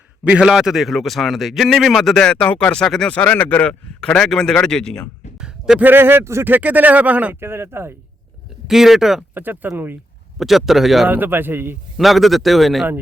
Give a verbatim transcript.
ਵੀ ਹਾਲਾਤ ਦੇਖ ਲਓ ਕਿਸਾਨ ਦੇ, ਜਿੰਨੀ ਵੀ ਮਦਦ ਹੈ ਤਾਂ ਉਹ ਕਰ ਸਕਦੇ ਹੋ। ਸਾਰਾ ਨਗਰ ਖੜਾ ਗੋਬਿੰਦਗੜ੍ਹ ਜੇਜੀਆਂ। ਤੇ ਫਿਰ ਇਹ ਤੁਸੀਂ ਠੇਕੇ ਤੇ ਲਿਆ ਹੋਇਆ ਵਾਹਣ? ਠੇਕੇ ਤੇ ਲਿੱਤਾ ਹੈ। ਕੀ ਰੇਟ? ਪਚੱਤਰ ਨੂੰ ਜੀ। ਪਚੱਤਰ ਹਜ਼ਾਰ ਨਗਦ ਪੈਸੇ ਜੀ, ਨਗਦ ਦਿੱਤੇ ਹੋਏ ਨੇ।